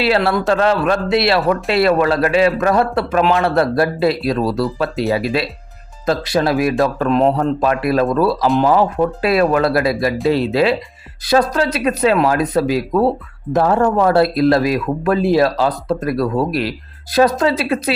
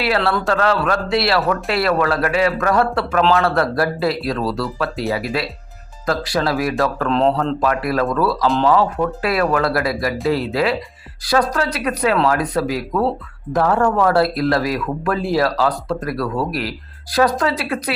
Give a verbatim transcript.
ನಂತರ ವೃದ್ಧೆಯ ಹೊಟ್ಟೆಯ ಒಳಗಡೆ ಬೃಹತ್ ಪ್ರಮಾಣದ ಗಡ್ಡೆ ಇರುವುದು ಪತ್ತೆಯಾಗಿದೆ. ತಕ್ಷಣವೇ ಡಾಕ್ಟರ್ ಮೋಹನ್ ಪಾಟೀಲ್ ಅವರು, ಅಮ್ಮ ಹೊಟ್ಟೆಯ ಒಳಗಡೆ ಗಡ್ಡೆ ಇದೆ, ಶಸ್ತ್ರಚಿಕಿತ್ಸೆ ಮಾಡಿಸಬೇಕು, ಧಾರವಾಡ ಇಲ್ಲವೇ ಹುಬ್ಬಳ್ಳಿಯ ಆಸ್ಪತ್ರೆಗೆ ಹೋಗಿ ಶಸ್ತ್ರಚಿಕಿತ್ಸೆ